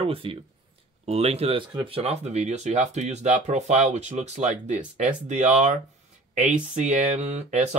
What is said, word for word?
with you. Link in the description of the video. So you have to use that profile, which looks like this: S D R, A C M, S